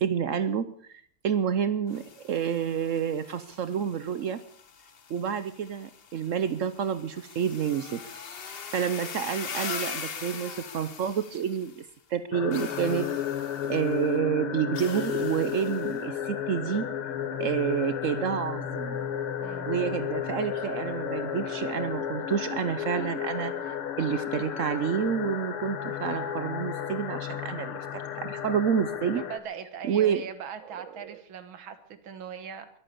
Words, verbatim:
السجن قال له. المهم فسر لهم الرؤية، وبعد كده الملك ده طلب يشوف سيدنا يوسف. فلما سأل قالوا لا ده سيدنا يوسف كان صادق، وإن الستات هي اللي كانت بيكذبوا، وإن الست دي كيدها عظيم وهي كده. فقالت لا أنا ما بكذبش، أنا ما كنتوش أنا فعلا أنا اللي افتريت عليه، وإن كنت فعلا خرجوه من السجن عشان أنا اللي افتريت عليه. خرجوه من السجن بدأت أيوة و... هي بقى تعترف لما حست إنه هي